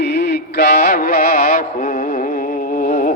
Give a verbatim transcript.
কাবাহু